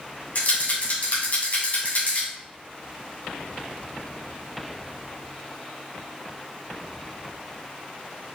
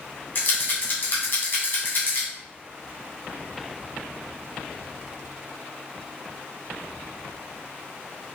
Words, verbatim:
(no speech)